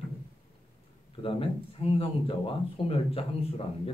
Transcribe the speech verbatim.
그 다음에 생성자와 소멸자 함수라는 게